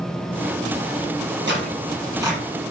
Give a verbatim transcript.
(no speech)